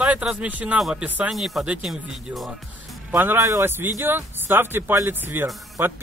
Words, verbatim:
Сайт размещена в описании под этим видео. Понравилось видео? Ставьте палец вверх. Подписывайтесь.